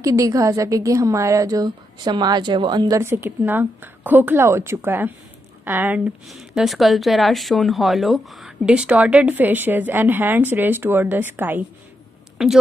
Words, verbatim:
कि दिखा सके कि हमारा जो समाज है वो अंदर से कितना खोखला हो चुका है. And the sculpture are shown hollow, distorted faces and hands raised toward the sky.